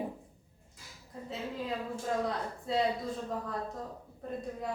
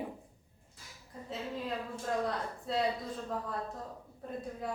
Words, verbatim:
Академію я вибрала, це дуже багато передивлялася.